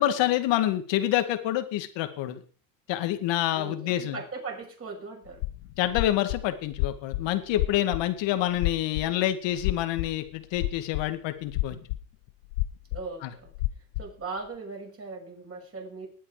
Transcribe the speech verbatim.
స్పర్శ అనేది మనం చెవి దాకా కూడా తీసుకురాకూడదు. చ అది నా చెవి ఉద్దేశం. పడితే పట్టించుకోవద్దు అంటారు. చెడ్డ విమర్శ పట్టించుకోకూడదు. మంచి ఎప్పుడైనా మంచిగా మనని ఎనలైజ్ చేసి, మనని క్రిటిసైజ్ చేసేవాడిని పట్టించుకోవచ్చు. ఓకే. అలా. ఓకే. సో, బాగా వివరించారండి విమర్శలు మీ